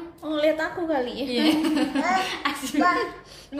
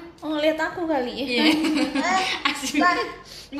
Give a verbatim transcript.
Oh, lihat aku kali ya. Asik.